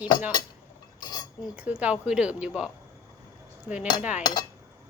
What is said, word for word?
คลิปเนาะคือเก่าคือเดิมอยู่บอกหรือแนวใด